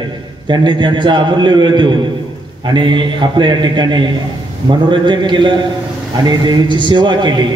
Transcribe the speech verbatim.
त्यांनी त्यांचा अमूल्य वेळ देऊन आणि आपल्या या ठिकाणी मनोरंजन केलं आणि देवीची सेवा केली।